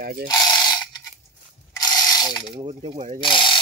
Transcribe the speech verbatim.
Dạ chứ. Đừng luôn chung rồi đó chứ.